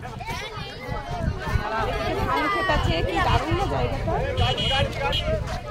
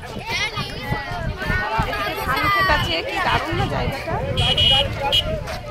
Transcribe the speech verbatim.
ধান ক্ষেত আছে, কি দারুণ না জায়গাটা।